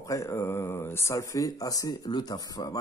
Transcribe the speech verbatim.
Après, euh, ça le fait assez le taf.